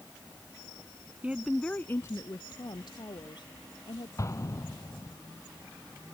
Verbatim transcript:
He had been very intimate with Tom Towers and had